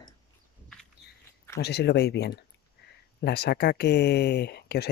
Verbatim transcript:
No sé si lo veis bien. La saca que, que os he